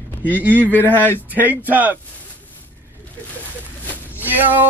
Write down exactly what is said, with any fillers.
He even has tank tops. Yo.